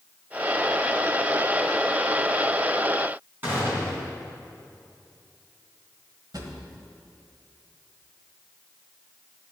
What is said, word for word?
(no speech)